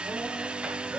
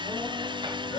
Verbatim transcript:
(no speech)